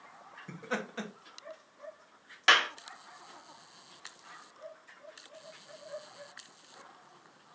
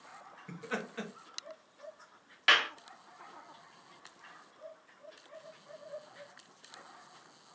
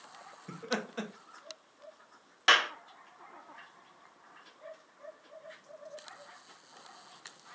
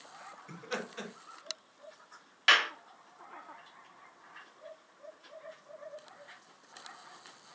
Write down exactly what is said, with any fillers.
(no speech)